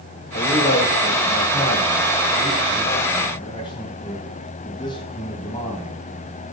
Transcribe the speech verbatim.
I realized that my parents, at least my, my excellent group, did this in the mind.